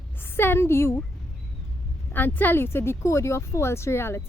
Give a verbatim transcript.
send you and tell you to decode your false reality.